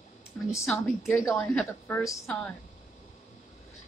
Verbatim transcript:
when you saw me giggling for the first time.